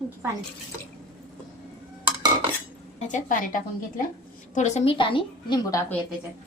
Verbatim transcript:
पाणी ह्याच्यात पाणी टाकून घेतलं. थोडंसं मीठ आणि लिंबू टाकूया त्याच्यात.